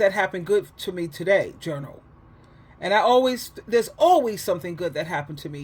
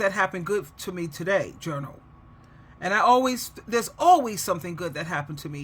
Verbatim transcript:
that happened good to me today journal. And I always, there's always something good that happened to me